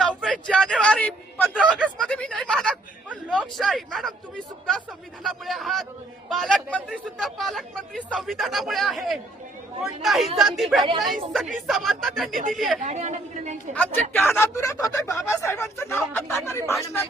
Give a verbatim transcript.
सव्वीस जानेवारी पंधरा ऑगस्ट मध्ये मी नाही मानत, पण लोकशाही मॅडम तुम्ही सुद्धा संविधानामुळे आहात, पालकमंत्री सुद्धा पालकमंत्री संविधानामुळे आहे. कोणताही जातीभेद नाही, सगळी समानता त्यांनी दिली आहे. आमच्या कानात उरत होते बाबासाहेबांचं नाव आता तरी भाषणात